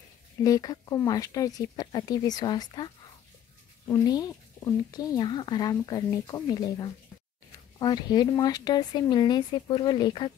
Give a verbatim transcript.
लेखक को मास्टर जी पर अति विश्वास था, उन्हें उनके यहाँ आराम करने को मिलेगा। और हेड मास्टर से मिलने से पूर्व लेखक